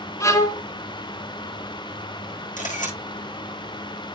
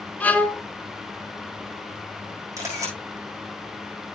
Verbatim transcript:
(no speech)